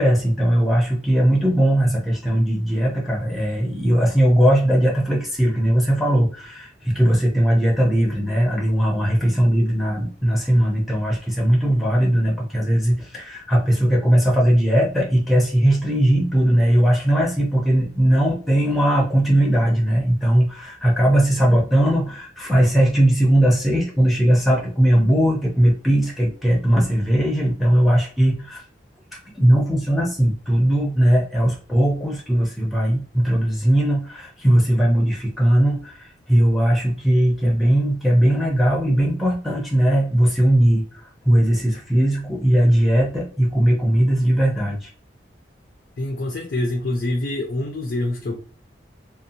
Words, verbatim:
peça. Então, eu acho que é muito bom essa questão de dieta, cara. É, e eu, assim, eu gosto da dieta flexível, que nem você falou, e que você tem uma dieta livre, né? Ali uma, uma refeição livre na, na semana. Então, eu acho que isso é muito válido, né? Porque às vezes a pessoa quer começar a fazer dieta e quer se restringir em tudo, né? Eu acho que não é assim, porque não tem uma continuidade, né? Então, acaba se sabotando, faz certinho de segunda a sexta, quando chega sábado quer comer hambúrguer, quer comer pizza, quer, quer tomar cerveja. Então, eu acho que não funciona assim. Tudo, né, é aos poucos que você vai introduzindo, que você vai modificando. E eu acho que, que é bem, que é bem legal e bem importante, né? Você unir o exercício físico e a dieta e comer comidas de verdade. Sim, com certeza. Inclusive, um dos erros que eu